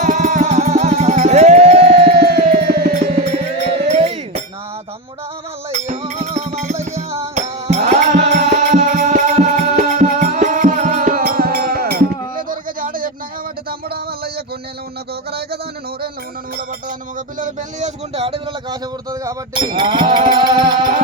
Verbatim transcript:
నా తమ్ముడా మల్లయ్యో మల్లయ్య పిల్ల దొరిక జాడ చెప్పినా కాబట్టి తమ్ముడా మల్లయ్య కొన్నేళ్ళు ఉన్న కోకరాయి కదా నూరేళ్ళు ఉన్న నూల పట్టదాన్ని మగ పిల్లలు పెళ్లి చేసుకుంటే ఆడపిల్లల కాశ పుడుతుంది కాబట్టి